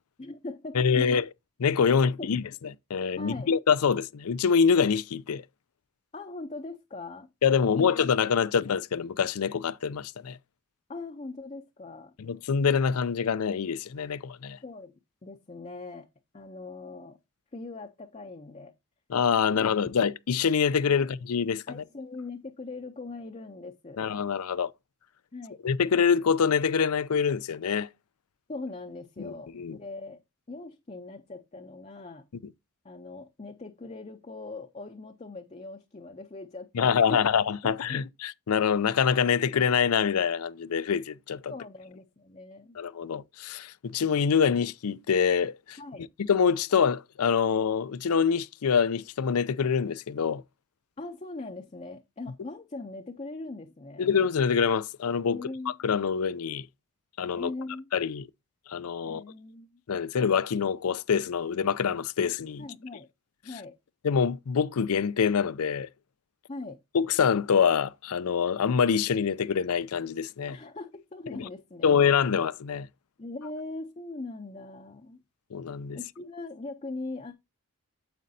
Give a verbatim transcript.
えー、猫よんひきいいですね。えー、はい。賑やかそうですね。うちも犬がにひきいて。あ、本当ですか？いや、でももうちょっとなくなっちゃったんですけど、昔猫飼ってましたね。あ、本当ですか？あのツンデレな感じがね、いいですよね、猫はね。そうですね。あの、冬あったかいんで、ああ、なるほど。じゃあ、一緒に寝てくれる感じですかね。一緒に寝てくれる子がいるんです。なるほど、なるほど。はい。寝てくれる子と寝てくれない子いるんですよね。そうなんですうん、うよ。ん、で、よんひきになっちゃったのが、うん。あの、寝てくれる子を追い求めてよんひきまで増えちゃったんで。なるほど。なかなか寝てくれないな、みたいな感じで増えていっちゃったってこと。そうなんですよね。なるほど。うちも犬がにひきいて、2はい。匹ともうちとは、あの、うちのにひきはにひきとも寝てくれるんですけど、あ、そうなんですね。あ、ワンちゃん寝てくれるんですね。寝てくれます、寝てくれます。あの、僕のえー、枕の上に、あの、え乗っかったー、り、あえの、ー、なんですかね、脇のこうスペースの腕枕のスペースにはい、来たり。はい、はい、でも、僕限定なので、はい。奥さんとは、あの、あんまり一緒に寝てくれない感じですね。そうなんです人をね。選んでますね。えー、そうなんだ。そうなんですよ。うちは逆に、あ